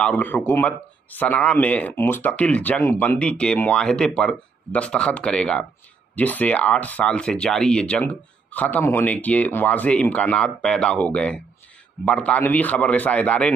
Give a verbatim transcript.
दारुल हुकूमत सनआ में मुस्तकिल जंग बंदी के मुआहदे पर दस्तखत करेगा, जिससे आठ साल से जारी ये जंग ख़त्म होने के वाज़े इम्कानात पैदा हो गए। बरतानवी खबर रसा इदारे